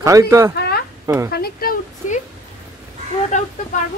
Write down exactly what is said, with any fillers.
খানিকটা খানিকটা উঠছি, পুরোটা উঠতে পারবো